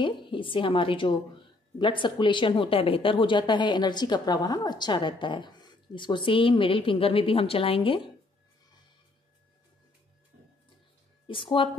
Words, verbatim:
इससे हमारी जो ब्लड सर्कुलेशन होता है बेहतर हो जाता है, एनर्जी का प्रवाह अच्छा रहता है। इसको सेम मिडिल फिंगर में भी हम चलाएंगे। इसको आप